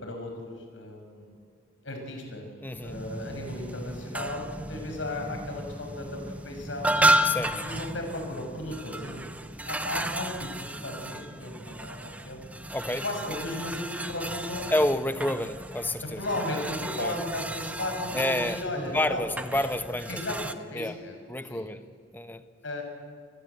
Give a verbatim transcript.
para outros uh, artistas Uhum. uh, a nível internacional, muitas vezes há, há aquela questão da, da perfeição, Certo. e até procura o produtor. Ok. É o Rick Rubin, com certeza. É barbas, barbas brancas. Yeah, Rick Rubin. Uh,